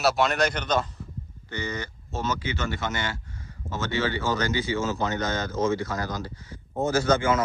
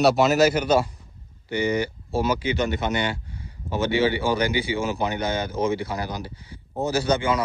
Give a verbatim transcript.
पानी लाई फिरदा ते ओह मक्की तुहानू दिखाने और वड्डी वड्डी और रहिंदी सी ओहनू पानी लाया ओह भी दिखाने तुहानू ओह दिसदा पिया होना